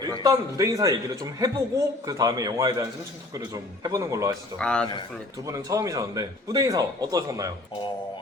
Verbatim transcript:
일단 무대 인사 얘기를 좀 해보고 그 다음에 영화에 대한 심층 토크를 좀 해보는 걸로 하시죠. 아 좋습니다. 두 분은 처음이셨는데 무대 인사 어떠셨나요? 어...